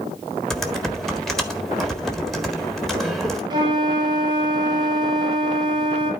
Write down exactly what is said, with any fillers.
(no speech)